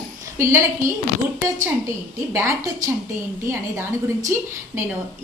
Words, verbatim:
పిల్లలకి good touch అంటే ఏంటి, బ్యాడ్ టచ్ అంటే ఏంటి అనే దాని గురించి నేను